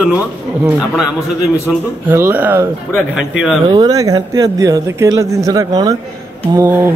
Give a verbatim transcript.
ଆପଣ ଆମ ସହିତ ମିଶନ୍ତୁ ହେଲା ପୁରା ଘାଣ୍ଟିବା ପୁରା ଘାଣ୍ଟିବା ଦିଅ ଦେଖେଇଲା ଜିନିଷଟା କଣ ମୁଁ